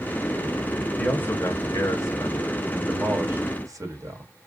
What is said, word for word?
He also got the garrison under him and demolished the citadel.